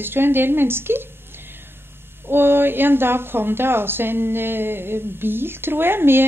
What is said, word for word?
en del mennesker. Og en dag kom det altså en uh, bil, tror jeg, med